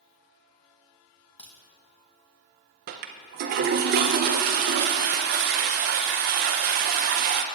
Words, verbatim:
(no speech)